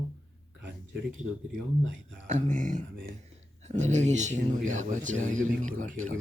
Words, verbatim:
간절히 기도드리옵나이다. 아멘. 아멘. 하늘에 계신 우리 아버지여 이름이 거룩히 여김을